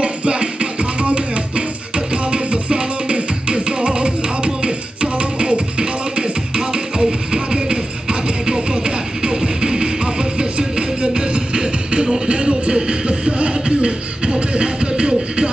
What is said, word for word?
back, I call me a thought, the colors of Solomon, dissolve, I want it, solemn, oh, columnist, holland, oh, happiness, I can't go for that, no thank you, opposition, and the initiative, you don't handle to the side view, what they have to do.